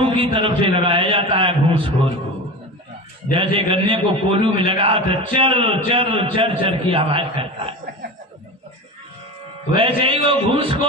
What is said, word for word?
की तरफ से लगाया जाता है घूसखोर को। जैसे गन्ने को कोल्हू में लगा तो चल चल चल चल की आवाज करता है, वैसे ही वो घूसखोर